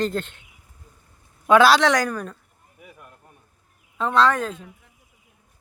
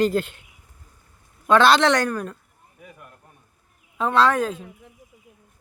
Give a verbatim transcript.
వాడు రాట్లే లైన్ పోయినా మామే చేసిండు